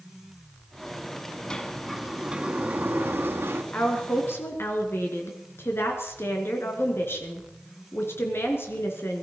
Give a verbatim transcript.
Our hopes when elevated to that standard of ambition which demands unison